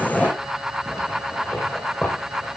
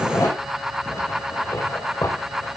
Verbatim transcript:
(no speech)